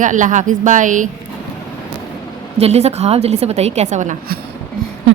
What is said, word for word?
अल्लाह हाफिज़, बाय। जल्दी से खाओ, जल्दी से बताइए कैसा बना।